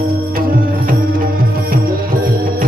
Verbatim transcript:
(no speech)